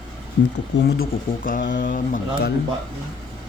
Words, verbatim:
Kukumo do ko ka magkal.